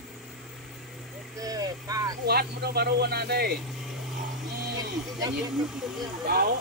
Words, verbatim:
Kuat mudah baru nanti. Hmm, bau.